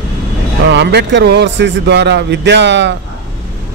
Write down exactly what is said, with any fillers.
Ambedkar overseas ద్వారా విద్యా